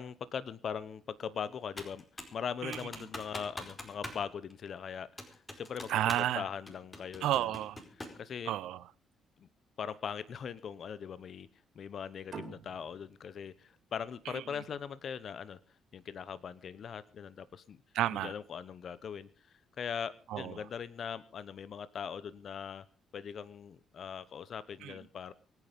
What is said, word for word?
pagka dun parang pagkabago ka 'di ba, marami rin naman Mm. dun mga ano, mga bago din sila kaya siyempre Ah, magkakabentahan lang kayo diyan. oo. Kasi Oo. parang pangit naman kung ano 'di ba, may may mga negative na tao dun kasi parang Mm. pare-parehas lang naman kayo na ano, yung kinakabahan kayong lahat gano'n tapos hindi niyo Tama. alam kung anong gagawin. Kaya yun Oo. maganda rin na ano, may mga tao dun na puwede kang, ah, kausapin gano'n Mm. para